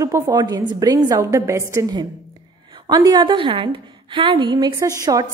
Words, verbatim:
group of audience brings out the best in him. On the other hand, Harry makes a short